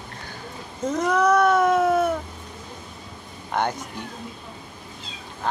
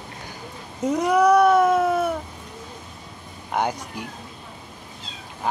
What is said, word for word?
Ah, así.